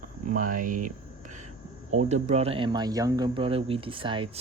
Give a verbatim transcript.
my older brother and my younger brother, we decided